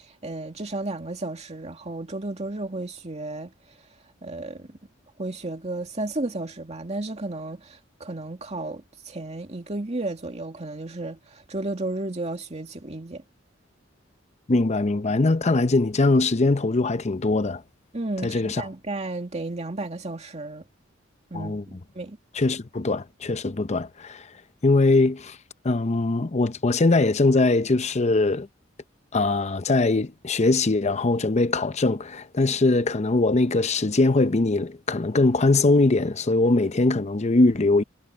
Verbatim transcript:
呃，至少两个小时，然后周六周日会学，呃，会学个三四个小时吧。但是可能可能考前一个月左右，可能就是周六周日就要学久一点。明白明白。那看来这你这样时间投入还挺多的，嗯，大在这个上。概得两百个小时。嗯，哦，每确实不短，确实不短。因为，嗯，我我现在也正在就是呃在学习，然后准备考证，但是可能我那个时间会比你可能更宽松一点，所以我每天可能就预留